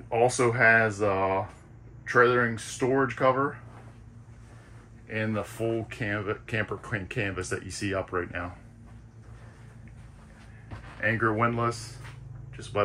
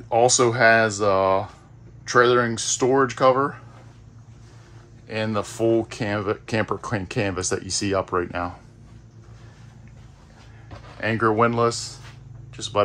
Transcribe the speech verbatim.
Also has a trailering storage cover and the full canvas, camper canvas that you see up right now. Anchor windlass, just by